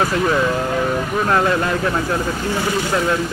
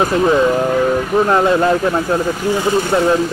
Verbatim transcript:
यो कोरोनालाई लागेका मान्छेहरूलाई स्क्रिनिङ पनि उपचार गरिन्छ